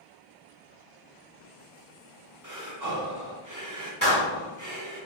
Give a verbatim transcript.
(no speech)